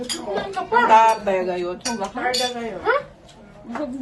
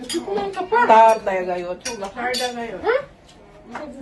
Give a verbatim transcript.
Gusto ko ng kapat. Tatay gayo. Tatay gayo. Ha?